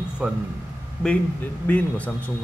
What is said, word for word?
phần pin đến pin của Samsung